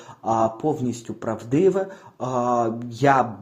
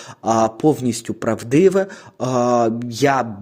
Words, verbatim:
повністю правдиве. Я